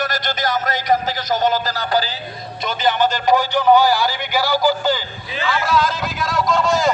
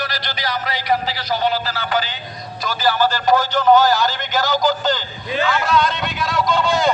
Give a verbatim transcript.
যদি আমরা এখান থেকে সফল হতে না পারি, যদি আমাদের প্রয়োজন হয় আরবি ঘেরাও করতে, আমরা আরবি ঘেরাও করব।